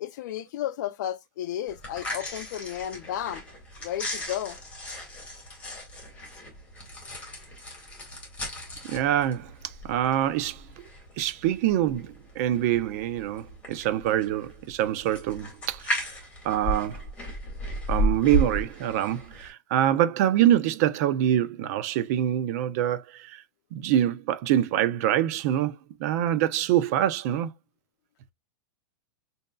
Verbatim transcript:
It's ridiculous how fast it is. I open Premiere and bam, ready to go. Yeah. Uh, is, speaking of N B A, you know, it's some kind of, it's some sort of uh, um, memory, uh, RAM. Uh, but have you noticed that how they're now shipping, you know, the Gen, Gen five drives, you know, uh, that's so fast, you know.